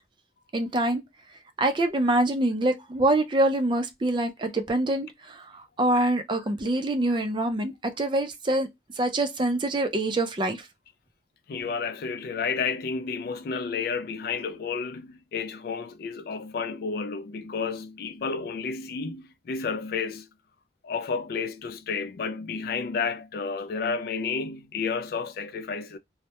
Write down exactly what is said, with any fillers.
In time, I kept imagining like what it really must be like a dependent or a completely new environment at a very sen- such a sensitive age of life. You are absolutely right. I think the emotional layer behind old age homes is often overlooked because people only see the surface of a place to stay, but behind that, uh, there are many years of sacrifices